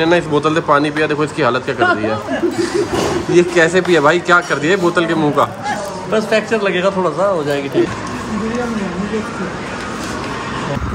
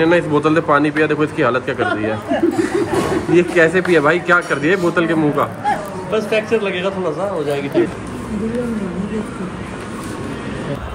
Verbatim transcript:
ना इस बोतल से पानी पिया, देखो इसकी हालत क्या कर दी है। ये कैसे पिया भाई, क्या कर दिया बोतल के मुंह का? बस फ्रैक्चर लगेगा थोड़ा सा, हो जाएगी ठीक।